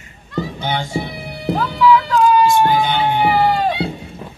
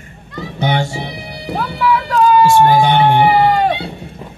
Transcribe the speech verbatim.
आज इस मैदान में